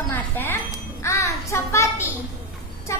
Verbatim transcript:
மாட்டேன். ஆ சப்பாத்தி